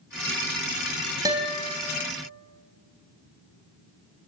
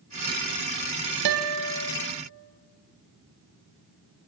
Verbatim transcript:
(no speech)